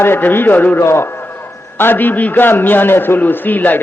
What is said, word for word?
တဲ့တပည့်တော်တို့တော့အာဒီဘီကမြန်တယ်ဆိုလို့စီးလိုက်